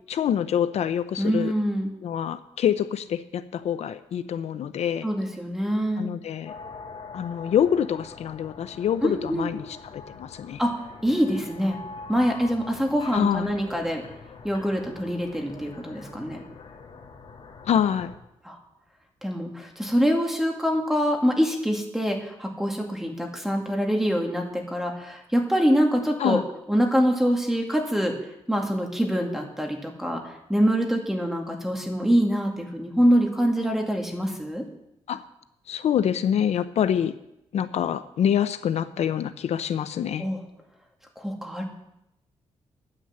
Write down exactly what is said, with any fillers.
腸の状態を良くうーするん。のは継続してやった方がいいと思うので、そうですよなね。ので、あの、ヨーグルトが好きなんで、私ヨーグルトはうんうん。毎日食べてますね。あ、いいですね。まやえ、じゃ、も、朝ごはんかはい。何かでヨーグルト取り入れてるっていうことですかね？はい。あ、でも、じゃ、それを習慣化ま、意識して発酵食品たくさん摂られるようになってから、やっぱりなんかちょっはい。とお腹の調子、かつ、まあ、その気分だったりとか、眠る時のなんか調子もいいなっていう風にほんのり感じられたりします？あ、そうですね、やっぱり、なんか寝やすくなったような気がしますね。お、効果ある